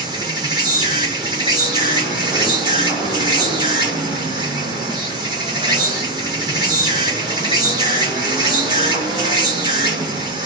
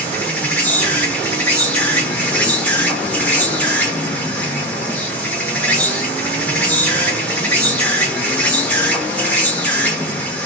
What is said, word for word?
(no speech)